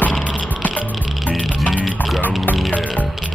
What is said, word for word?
Иди ко мне.